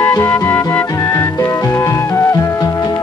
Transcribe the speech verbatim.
(no speech)